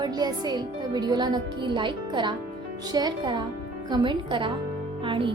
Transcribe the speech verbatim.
आवडली असेल तर व्हिडिओला नक्की लाईक करा, शेअर करा, कमेंट करा आणि